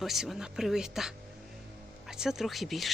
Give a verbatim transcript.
Ось вона привита. А ця трохи більша.